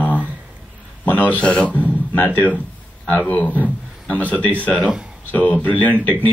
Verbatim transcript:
Manohar sir, Matthew ಹಾಗೂ ನಮ್ಮ Satish sir. So brilliant technician.